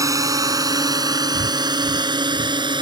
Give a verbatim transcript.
(no speech)